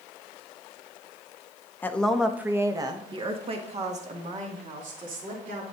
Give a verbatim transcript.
At Loma Prieta, the earthquake caused a mine house to slip down